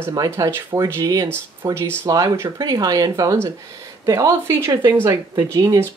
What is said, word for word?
The MyTouch four G and four G Sly, which are pretty high-end phones, and they all feature things like the Genius